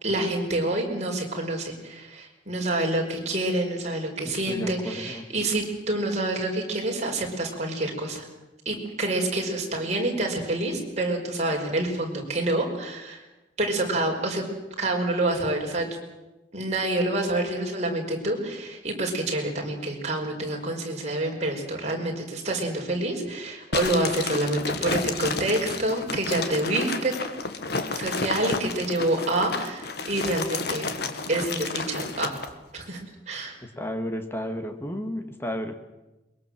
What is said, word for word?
la gente hoy no se conoce, no sabe lo que quiere, no sabe lo que Estoy de siente, acuerdo. y si tú no sabes lo que quieres, aceptas cualquier cosa. Y crees que eso está bien y te hace feliz, pero tú sabes en el fondo que no, pero eso cada, o sea, cada uno lo va a saber, o sea, nadie lo va a saber sino solamente tú, y pues qué chévere también que cada uno tenga conciencia de, ven, pero esto realmente te está haciendo feliz, o lo haces solamente por ese contexto que ya te viste social y que te llevó a, y realmente es desdichado. Ah. Está duro, está duro. Uy, está duro.